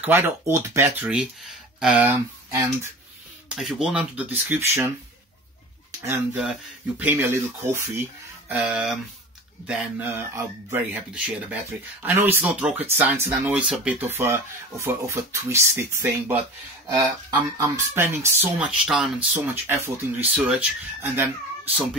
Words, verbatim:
quite an old battery, um, and if you go down to the description and uh, you pay me a little coffee, um, then uh, I'm very happy to share the battery. I know it's not rocket science, and I know it's a bit of a of a, of a twisted thing, but uh, I'm I'm spending so much time and so much effort in research, and then some people